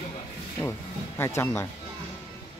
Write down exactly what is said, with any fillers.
hai trăm này.